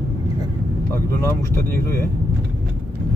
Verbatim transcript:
Tak kdo nám už tady někdo je?